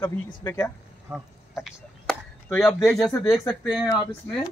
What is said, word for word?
कभी इस पे क्या, हाँ अच्छा। तो ये आप देख जैसे देख सकते हैं आप इसमें